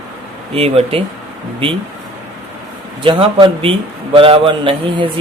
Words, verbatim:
ए बटे बी। जहाँ पर बी बराबर नहीं है